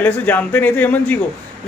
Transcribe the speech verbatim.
पहले से जानते नहीं थे हेमंत जी को,